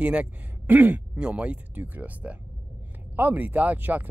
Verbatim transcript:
nyomait tükrözte. Amrita Chakra